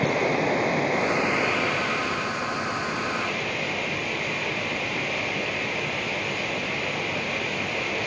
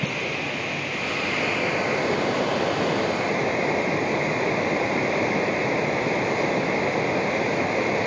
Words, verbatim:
(no speech)